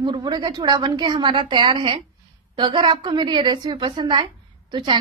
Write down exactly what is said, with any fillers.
मुरमुरे का चूड़ा बनके हमारा तैयार है। तो अगर आपको मेरी ये रेसिपी पसंद आए तो चैनल